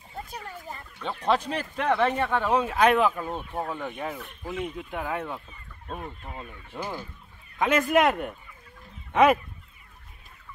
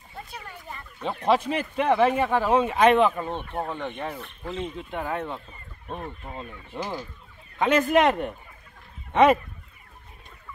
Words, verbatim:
Yo'q, qochmaydi-da. Menga qara, o'ng ayva qil, o tog'alarga, ayva. Qo'ling ko'tar, ayva qil. O tog'alarga. O. Qalaysizlar-da? Ayt.